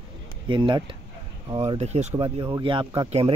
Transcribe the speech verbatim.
ये नट। और देखिए उसके बाद ये हो गया आपका कैमरे